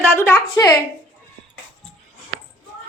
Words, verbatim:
দাদু ডাকছে।